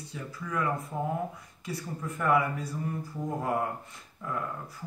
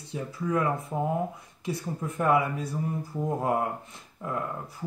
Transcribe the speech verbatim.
qui a plu à l'enfant, qu'est-ce qu'on peut faire à la maison pour, euh, euh,